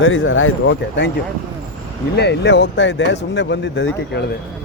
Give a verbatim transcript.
ಸರಿ ಸರ್, ಆಯಿತು, okay, thank you. ಇಲ್ಲೇ ಇಲ್ಲೇ ಹೋಗ್ತಾ ಇದ್ದೆ, ಸುಮ್ಮನೆ ಬಂದಿದ್ದೆ, ಅದಕ್ಕೆ ಕೇಳಿದೆ.